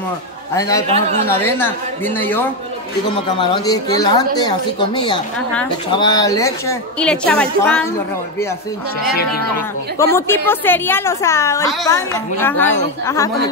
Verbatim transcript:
Hay como una avena, viene yo, y como camarón diez kilos antes, así comía. Ajá. Le echaba leche. Y le echaba el pan. pan. Y lo revolvía así. Ajá. Como tipo cereal, o sea, el pan. Ajá, ajá.